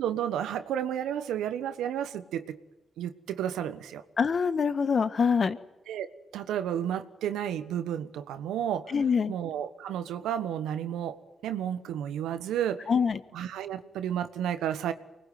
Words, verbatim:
どんどんどん、「はい、これもやりますよ、やります、やります」って言って言ってくださるんですよ。ああ、なるほど、はい。で、例えば埋まってない部分とかも、ええ。もう彼女がもう何もね、文句も言わず、はい。「ああ、やっぱり埋まってないからさい」